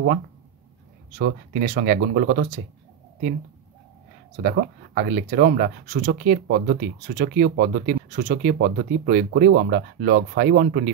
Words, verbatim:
One. So তিনের সঙ্গে এক গুণ করলে কত হচ্ছে তিন। সো দেখো আগের লেকচারেও আমরা সূচকীয় পদ্ধতি সূচকীয় পদ্ধতির সূচকীয় পদ্ধতি প্রয়োগ করেও আমরা লগ ফাইভ ওয়ান টোয়েন্টি